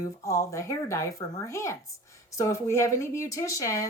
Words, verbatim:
remove all the hair dye from our hands. So if we have any beauticians